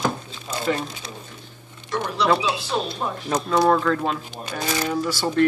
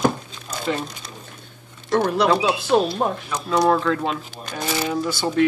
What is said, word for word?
thing. Oh, we're leveled nope. up so much. Nope, no more grade one. And this will be